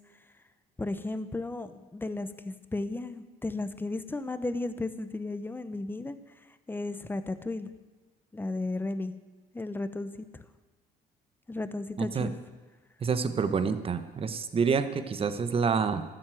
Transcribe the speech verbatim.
Por ejemplo, de las que veía, de las que he visto más de diez veces, diría yo, en mi vida, es Ratatouille, la de Remy, el ratoncito, el ratoncito Esa, chef. esa es súper bonita. Es, diría que quizás es la,